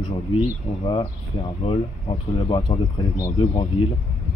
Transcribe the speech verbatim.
Aujourd'hui, on va faire un vol entre le laboratoire de prélèvement de Granville